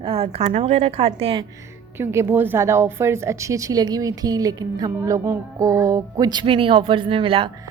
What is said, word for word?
खाना वगैरह खाते हैं, क्योंकि बहुत ज़्यादा ऑफ़र्स अच्छी अच्छी लगी हुई थी, लेकिन हम लोगों को कुछ भी नहीं ऑफ़र्स में मिला।